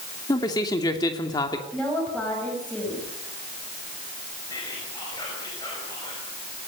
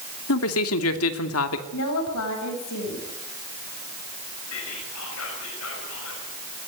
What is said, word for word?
Conversation drifted from topic. No applaud ensued.